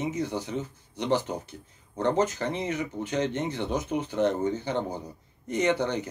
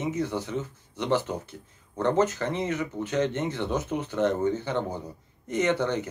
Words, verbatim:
деньги за срыв забастовки. У рабочих они же получают деньги за то, что устраивают их на работу. И это рэкет.